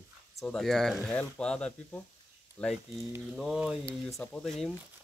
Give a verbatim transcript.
so that yeah. you can help other people. Like, you know, you, you supporting him,